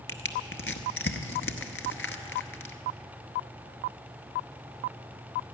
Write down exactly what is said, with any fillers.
(no speech)